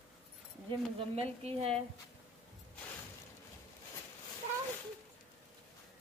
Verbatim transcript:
ये मुजम्मिल की है।